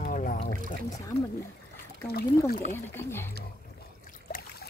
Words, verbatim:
Con xã mình câu dính con ghẹ nè cả nhà.